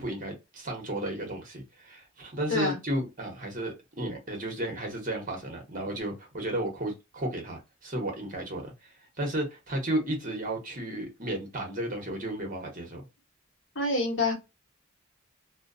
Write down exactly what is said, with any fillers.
不应该上桌的一个东西。但是就啊、呃、还是应也就是这样还是这样发生了，然后就我觉得我扣扣给他是我应该做的，但是他就一直要去免单这个东西，我就没有办法接受。他也应该